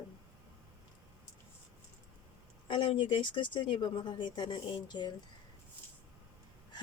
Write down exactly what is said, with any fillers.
Alam niyo guys, gusto niyo ba makakita ng angel?